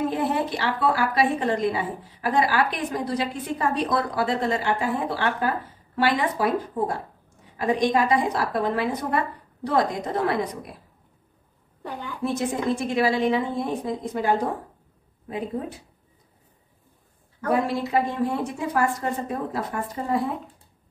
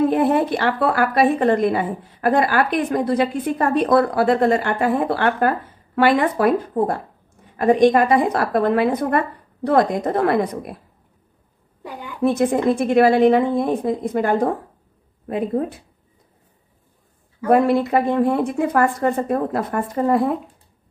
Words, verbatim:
ये है कि आपको आपका ही कलर लेना है। अगर आपके इसमें दूसरा किसी का भी और अदर कलर आता है तो आपका माइनस पॉइंट होगा। अगर एक आता है तो आपका वन माइनस होगा, दो आते हैं तो दो माइनस हो गए। नीचे से नीचे गिरे वाला लेना नहीं है, इसमें इसमें डाल दो। Very good. वन मिनट का गेम है, जितने फास्ट कर सकते हो उतना फास्ट करना है।